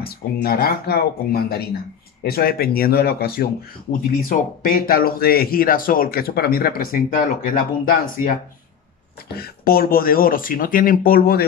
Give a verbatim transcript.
con naranja o con mandarina. Eso dependiendo de la ocasión. Utilizo pétalos de girasol, que eso para mí representa lo que es la abundancia. Polvo de oro. Si no tienen polvo de